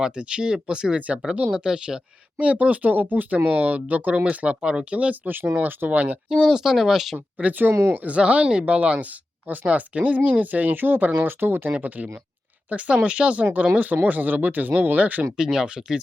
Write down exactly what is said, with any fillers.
Чи посилиться придонна течія, ми просто опустимо до коромисла пару кілець точного налаштування і воно стане важчим. При цьому загальний баланс оснастки не зміниться і нічого переналаштовувати не потрібно. Так само з часом коромисло можна зробити знову легшим, піднявши кільця.